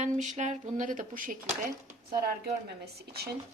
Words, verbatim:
Beğenmişler. Bunları da bu şekilde zarar görmemesi için